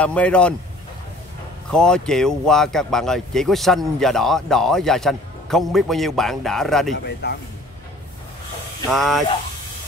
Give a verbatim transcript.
Meron khó chịu qua các bạn ơi, chỉ có xanh và đỏ, đỏ và xanh, không biết bao nhiêu bạn đã ra đi. À,